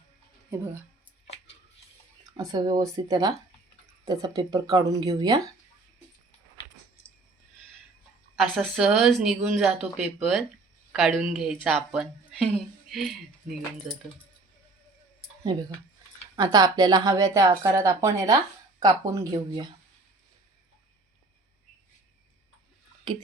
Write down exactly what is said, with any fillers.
हे बघा असं व्यवस्थित त्याला त्याचा पेपर काढून घेऊया. असा सहज निघून जातो पेपर, काढून घ्यायचा आपण निघून जातो. हे बघा आता आपल्याला हव्या त्या आकारात आपण ह्याला कापून घेऊया.